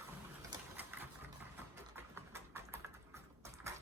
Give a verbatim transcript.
(no speech)